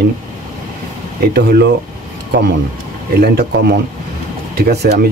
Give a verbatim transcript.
এটা হলো কমন, এই লাইনটা কমন, ঠিক আছে। আমি